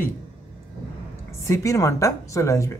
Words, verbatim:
সিপির মানটা চলে আসবে।